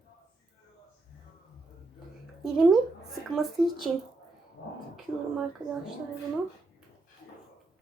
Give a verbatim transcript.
Dilimi sıkması için takıyorum arkadaşlar bunu.